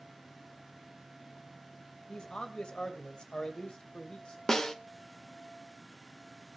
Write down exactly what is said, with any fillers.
These obvious arguments are adduced for weak support.